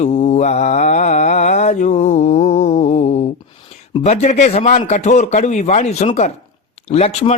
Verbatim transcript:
आयो। वज्र के समान कठोर कड़वी वाणी सुनकर लक्ष्मण